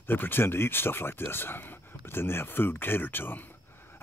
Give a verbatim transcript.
They pretend to eat stuff like this, but then they have food catered to them.